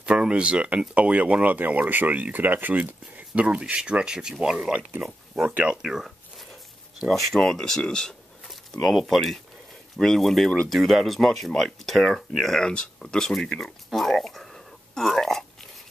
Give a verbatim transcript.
firm as a, and oh yeah, one other thing I want to show you. You could actually literally stretch if you wanted to, like, you know, work out your, see how strong this is. The normal putty, you really wouldn't be able to do that as much. It might tear in your hands, but this one you can do.